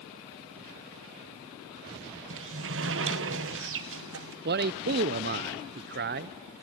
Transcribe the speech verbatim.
What a fool am I, he cried.